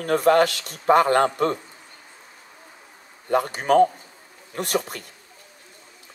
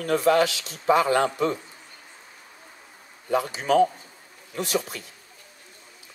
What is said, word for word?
Une vache qui parle un peu. L'argument nous surprit.